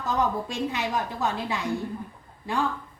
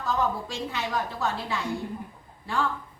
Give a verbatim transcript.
ก็ว่าบ่เป็นไทยว่าจะว่าในใดเนาะ